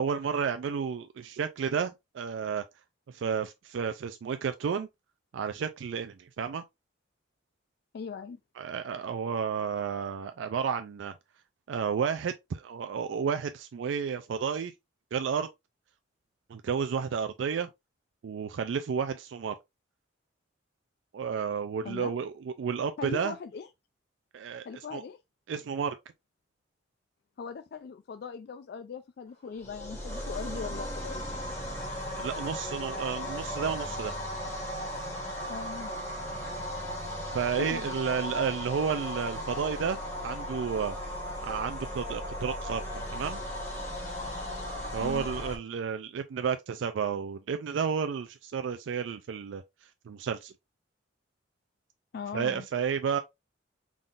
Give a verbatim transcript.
اول مره يعملوا الشكل ده آه في في في اسمه ايه كرتون على شكل انمي، فاهمه؟ ايوه ايوه آه، هو عباره عن آه واحد واحد اسمه ايه فضائي جه الارض واتجوز واحده ارضيه وخلفوا واحد اسمه مارك. آه، وال... تمام. وال- والاب خلف ده واحد ايه؟ آه، خلف واحد اسمه ايه؟ اسمه مارك. هو ده خلف فضائي اتجوز ارضيه فخلفوا ايه بقى؟ يعني خلفوا ارضي ولا لا نص آه، نص ده ونص ده. آه. فايه ال- ال- اللي هو ال- الفضائي ده عنده آه، عنده قد- قدرات خارقه، تمام. فهو مم. ال... ال... الابن بقى اكتسبها، والابن ده هو الشخصيه الرئيسيه اللي في ال- في المسلسل. فهي اه فهي بقى